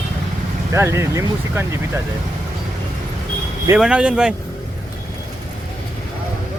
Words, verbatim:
ચાલ લીંબુ સિકંજી પીતા જાય. બે બનાવજો ને ભાઈ.